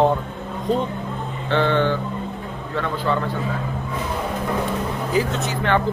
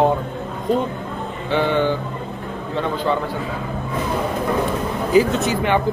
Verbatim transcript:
और खूब जो है ना वो शावर में चलता है। एक जो चीज़ मैं आपको